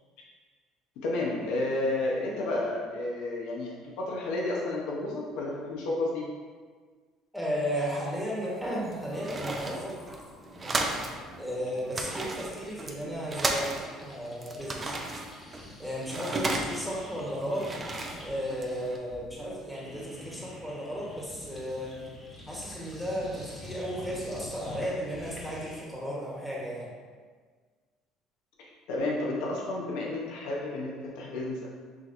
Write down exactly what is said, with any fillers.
تمام. آه، انت بقى آه، يعني في الفتره الحاليه دي اصلا انت موظف ولا فاتح مشروع خاص ليك؟ آه حاليا حاليا انا موظف. آه بس كل تفكيري في ان انا عايز افتح آه بيزنس. آه مش عارف ده تفكير صح ولا غلط. آه مش عارف يعني ده تفكير صح ولا غلط، بس آه حاسس ان ده تفكير او خايف يأثر عليا بان انا استعجل في قرار او حاجه يعني. تمام. طب انت اصلا بما ان انت حابب ان انت تفتح بيزنس